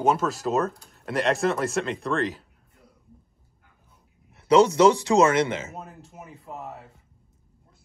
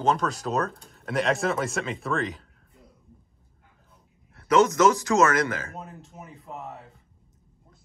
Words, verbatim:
one per store, and they accidentally sent me three. Those those two aren't in there. One in twenty-five.